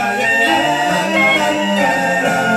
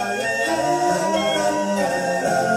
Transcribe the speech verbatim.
(no speech)